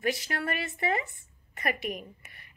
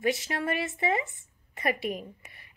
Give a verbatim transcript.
Which number is this? thirteen.